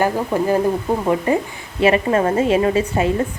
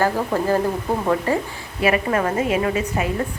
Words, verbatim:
மிளகும் கொஞ்சம் வந்து உப்பும் போட்டு இறக்குன வந்து என்னுடைய ஸ்டைலில்